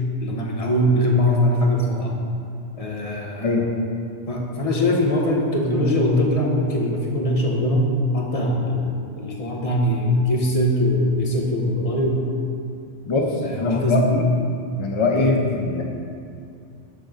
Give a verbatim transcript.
اللي هم من اول من غير ما اعرف انا حاجه اقراها. ايوه. آه، ف- فانا شايف ان هو فاهم التكنولوجيا والطب لا ممكن يبقى في كونكشن بينهم، حتى الحوار ده يعني جه في سيرته جه سيرته من قريب. بص، آه، انا من واحده ز- رايي من رايي ايه. في ال...